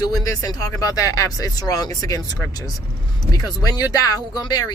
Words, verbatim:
doing this and talking about that, it's wrong. It's against scriptures. Because when you die, who gonna bury you?